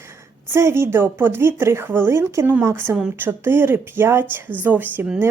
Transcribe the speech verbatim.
Це відео по дві-три хвилинки, ну максимум чотири-п'ять, зовсім не